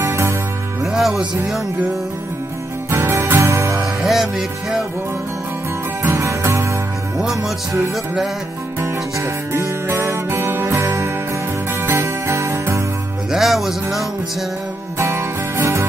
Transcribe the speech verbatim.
When I was a young girl, I had me a cowboy, and one much to look like just a free rambling man. But that was a long time